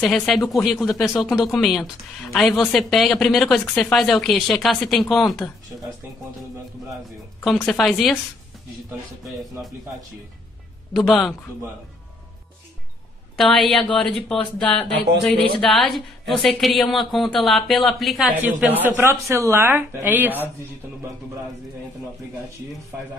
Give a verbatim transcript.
Você recebe o currículo da pessoa com documento. Hum. Aí você pega, a primeira coisa que você faz é o quê? Checar se tem conta? Checar se tem conta no Banco do Brasil. Como que você faz isso? Digitando o C P F no aplicativo. Do banco? Do banco. Então aí agora de posse da, da, da identidade, é, você cria uma conta lá pelo aplicativo, pelo dados, seu próprio celular, é isso? Dados, digita no Banco do Brasil, entra no aplicativo, faz a